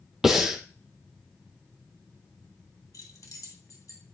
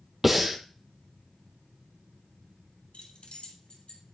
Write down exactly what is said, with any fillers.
(no speech)